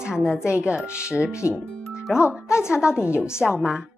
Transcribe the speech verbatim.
产的这个食品。然后代餐到底有效吗？